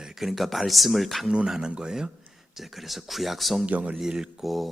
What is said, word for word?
그러니까 말씀을 강론하는 거예요. 그래서 구약 성경을 읽고